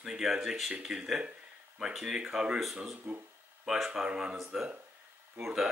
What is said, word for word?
gelecek şekilde makineyi kavruyorsunuz. Bu baş parmağınızda burada